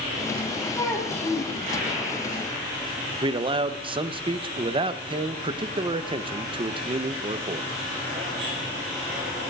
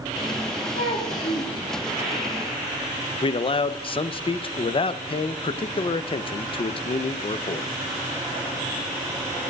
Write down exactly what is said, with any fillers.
Read aloud some speech without paying particular attention to its meaning or form.